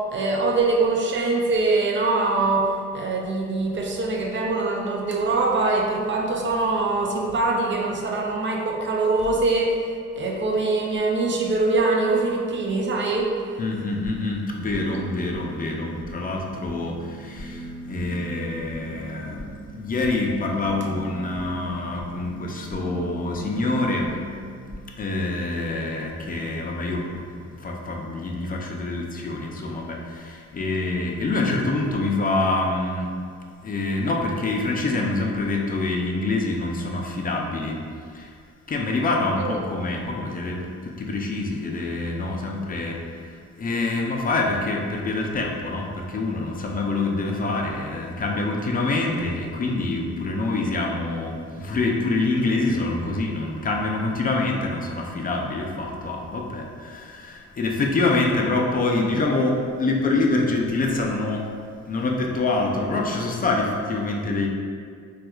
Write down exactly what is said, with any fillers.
eh, ho delle conoscenze, no, eh, di, di persone che vengono dal nord Europa e per quanto sono simpatiche non saranno mai calorose eh, come i miei amici peruviani o filippini, sai? Mm-hmm, vero, vero, vero. Tra l'altro eh, ieri parlavo con, uh, con questo signore eh, che vabbè io fa, fa, gli, gli faccio delle lezioni, insomma, beh, e, e lui a un certo punto mi fa eh, no, perché i francesi hanno sempre detto che gli inglesi non sono affidabili, che mi ripara un po' come, un po' come siete tutti precisi, siete no, sempre e, ma fai perché per via del tempo, no? Perché uno non sa mai quello che deve fare, eh, cambia continuamente e quindi pure noi siamo, pure, pure gli inglesi sono così, non cambiano continuamente, non sono affidabili. Ho fatto, ah, vabbè. Ed effettivamente però poi diciamo lì per lì per gentilezza non ho, non ho detto altro, però ci sono stati effettivamente dei